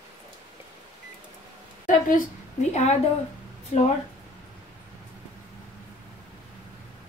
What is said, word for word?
Step is we add the flour.